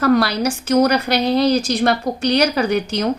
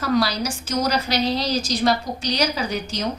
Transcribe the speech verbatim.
हम माइनस क्यों रख रहे हैं ये चीज़ मैं आपको क्लियर कर देती हूँ।